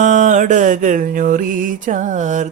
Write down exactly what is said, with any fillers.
ആടകൾ ഞൊറി ചാർത്തി